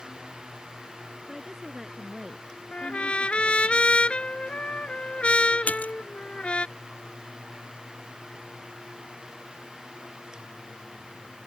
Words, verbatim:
I guess all that can wait.